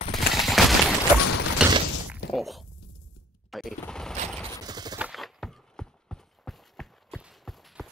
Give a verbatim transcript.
Oh. I ate.